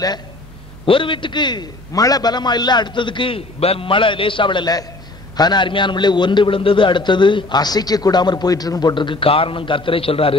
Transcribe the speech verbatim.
ஒரு வீட்டுக்கு மழை பலமா இல்ல, அடுத்ததுக்கு மழை லேசா விழல. ஆனா அருமையான ஒன்று விழுந்தது, அடுத்தது அசைக்க கூடாம போயிட்டு இருக்கு போட்டிருக்கு. காரணம் கர்த்தரே சொல்றாரு.